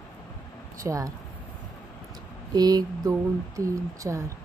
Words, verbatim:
चार, एक दोन तीन चार.